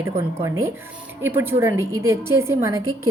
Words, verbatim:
కొనుక్కోండి. ఇప్పుడు చూడండి, ఇది వచ్చేసి మనకి